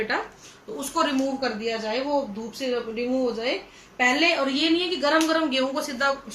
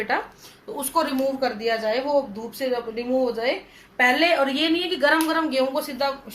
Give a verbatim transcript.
बेटा, तो उसको रिमूव कर दिया जाए, वो धूप से रिमूव हो जाए पहले। और ये नहीं है कि गरम गरम गेहूं को सीधा